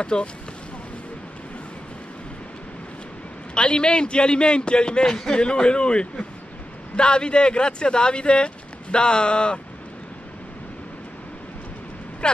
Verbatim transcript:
Alimenti, alimenti, alimenti, è lui, è lui. Davide, grazie a Davide da